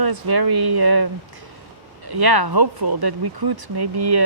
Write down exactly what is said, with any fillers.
It's very, um, yeah, hopeful that we could maybe uh,